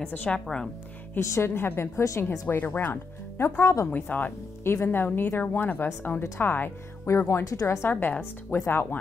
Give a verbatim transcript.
as a chaperone. He shouldn't have been pushing his weight around. No problem, we thought. Even though neither one of us owned a tie, we were going to dress our best without one.